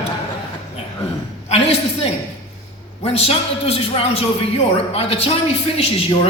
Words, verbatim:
And here's the thing. When Santa does his rounds over Europe, by the time he finishes Europe,